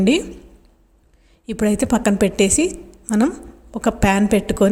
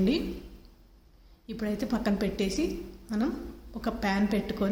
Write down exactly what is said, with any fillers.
అండి ఇప్పుడైతే పక్కన పెట్టేసి మనం ఒక ప్యాన్ పెట్టుకొని